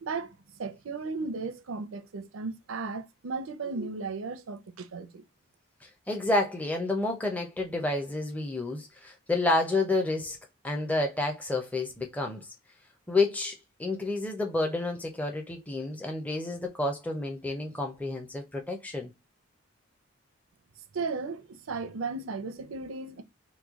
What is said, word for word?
But securing these complex systems adds multiple new layers of difficulty. Exactly, and the more connected devices we use, the larger the risk and the attack surface becomes, which increases the burden on security teams and raises the cost of maintaining comprehensive protection. Still, cy- when cybersecurity is